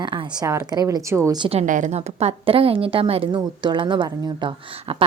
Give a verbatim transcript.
ആശാവർക്കറെ വിളിച്ച് ചോദിച്ചിട്ടുണ്ടായിരുന്നു. അപ്പോൾ പത്തര കഴിഞ്ഞിട്ട് ആ മരുന്ന് ഊത്തുള്ളൂ എന്ന് പറഞ്ഞു കേട്ടോ. അപ്പോൾ